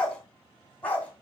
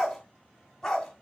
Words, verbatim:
(no speech)